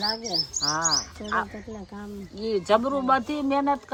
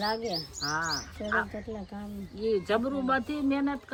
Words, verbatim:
લાગે હા કેટલા કામ ઈ જબરું બધી મહેનત